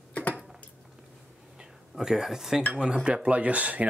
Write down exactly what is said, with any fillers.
Okay, I think I'm gonna have to apply just, you know,